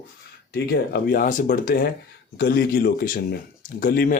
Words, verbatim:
ठीक है, अब यहाँ से बढ़ते हैं गली की लोकेशन में। गली में